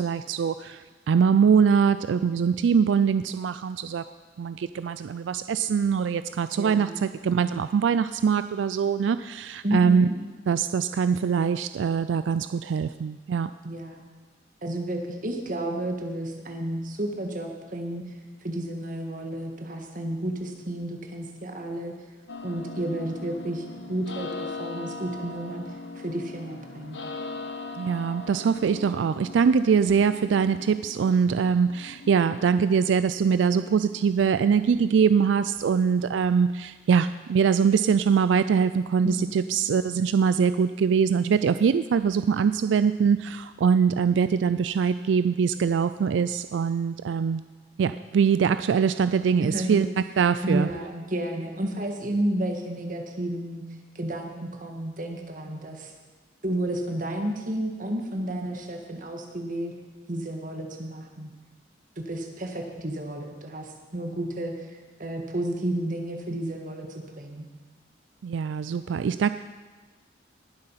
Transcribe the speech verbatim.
vielleicht so einmal im Monat irgendwie so ein Teambonding zu machen, zu sagen, man geht gemeinsam irgendwie was essen oder jetzt gerade zur Weihnachtszeit geht gemeinsam auf den Weihnachtsmarkt oder so. Ne? Mhm. Ähm, das, das kann vielleicht äh, da ganz gut helfen. Ja. Ja, also wirklich, ich glaube, du wirst einen super Job bringen für diese neue Rolle. Du hast ein gutes Team, du kennst ja alle und ihr werdet wirklich gute Performance, gute Nummern für die Firma bringen. Ja, das hoffe ich doch auch. Ich danke dir sehr für deine Tipps und ähm, ja, danke dir sehr, dass du mir da so positive Energie gegeben hast und ähm, ja, mir da so ein bisschen schon mal weiterhelfen konntest. Die Tipps äh, sind schon mal sehr gut gewesen und ich werde die auf jeden Fall versuchen anzuwenden und ähm, werde dir dann Bescheid geben, wie es gelaufen ist und ähm, ja, wie der aktuelle Stand der Dinge ist. Vielen Dank dafür. Ja, gerne. Und falls irgendwelche negativen Gedanken kommen, denk dran, dass du wurdest von deinem Team und von deiner Chefin ausgewählt, diese Rolle zu machen. Du bist perfekt für diese Rolle. Du hast nur gute, äh, positive Dinge für diese Rolle zu bringen. Ja, super. Ich danke